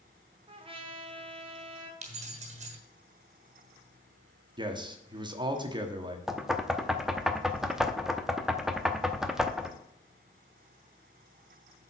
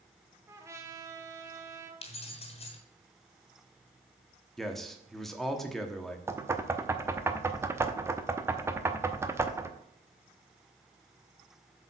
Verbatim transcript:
Yes, he was altogether like